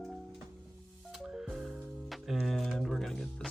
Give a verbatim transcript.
And we're gonna get this